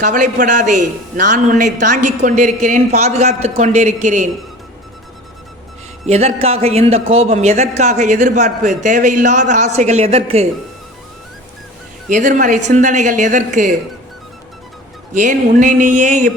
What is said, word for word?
கவலைப்படாதே, நான் உன்னை தாங்கிக் கொண்டிருக்கிறேன், பாதுகாத்து கொண்டிருக்கிறேன். எதற்காக இந்த கோபம், எதற்காக எதிர்பார்ப்பு, தேவையில்லாத ஆசைகள் எதற்கு, எதிர்மறை சிந்தனைகள் எதற்கு, ஏன் உன்னை நீயே